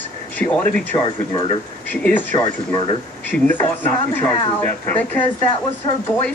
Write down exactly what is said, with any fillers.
She ought to be charged with murder. She is charged with murder. She ought not Somehow, be charged with death penalty. Because that was her boyfriend.